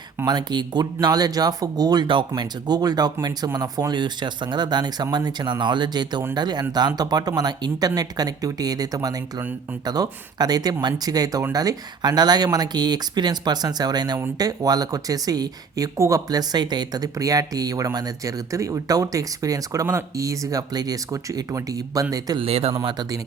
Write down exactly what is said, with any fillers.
మనకి good knowledge of Google documents Google documents మన ఫోన్లో యూస్ చేస్తాం కదా, దానికి సంబంధించిన నాలెడ్జ్ అయితే ఉండాలి. అండ్ దాంతోపాటు మన ఇంటర్నెట్ కనెక్టివిటీ ఏదైతే మన ఇంట్లో ఉంటుందో అదైతే మంచిగా అయితే ఉండాలి. అండ్ అలాగే మనకి ఎక్స్పీరియన్స్ పర్సన్స్ ఎవరైనా ఉంటే వాళ్ళకు వచ్చేసి ఎక్కువగా ప్లస్ అయితే అవుతుంది, ప్రియారిటీ ఇవ్వడం అనేది జరుగుతుంది. వితౌట్ ఎక్స్పీరియన్స్ కూడా మనం ఈజీగా అప్లై చేసుకోవచ్చు, ఎటువంటి ఇబ్బంది అయితే లేదన్నమాట దీనికి.